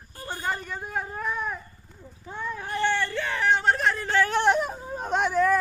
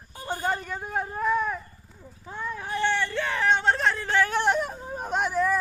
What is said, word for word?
আমার গাড়ি গেছে রে হায় হায় রে আমার গাড়ি লয়ে গেল বাবা রে